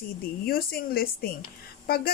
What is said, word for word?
C D using listing. Pag